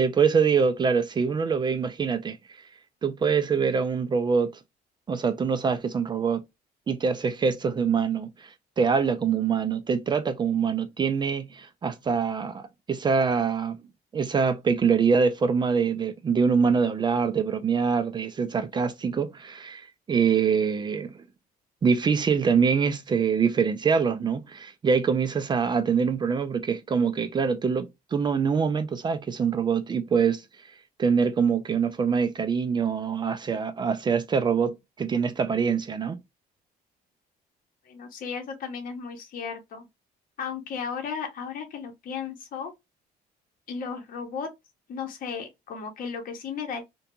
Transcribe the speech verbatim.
Eh, por eso digo, claro, si uno lo ve, imagínate, tú puedes ver a un robot, o sea, tú no sabes que es un robot y te hace gestos de humano, te habla como humano, te trata como humano, tiene hasta esa, esa peculiaridad de forma de, de, de un humano de hablar, de bromear, de ser sarcástico. eh, Difícil también este, diferenciarlos, ¿no? Y ahí comienzas a, a tener un problema porque es como que, claro, tú, lo, tú no en un momento sabes que es un robot y puedes tener como que una forma de cariño hacia, hacia este robot que tiene esta apariencia, ¿no? Bueno, sí, eso también es muy cierto. Aunque ahora, ahora que lo pienso, los robots, no sé, como que lo que sí me da